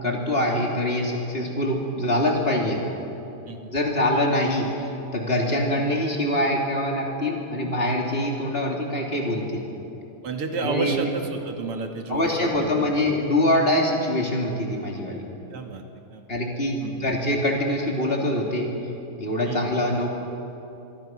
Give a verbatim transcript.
करतो आहे, तर हे सक्सेसफुल झालंच पाहिजे. हं. जर झालं नाही, तर घरच्यांकडूनही शिव्या ऐकाव्या लागतील आणि बाहेरचेही तोंडावरती काही-काही बोलतील. म्हणजे ते आवश्यकच आणि होतं तुम्हाला ते छोडणं. आवश्यक होतं म्हणजे डू ओर डाय सिच्युएशन होती ती माझीवाली. क्या बात है! क्या बात कारण की है! हं. घरचे कंटिन्युअसली बोलतच होते, "एवढा हं. चांगला नको"